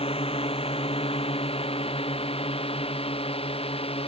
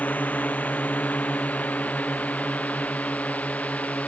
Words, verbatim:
(no speech)